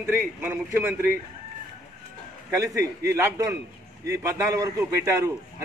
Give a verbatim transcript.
మంత్రి మన ముఖ్యమంత్రి కలిసి ఈ లాక్డౌన్ ఈ పద్నాలుగు వరకు పెట్టారు.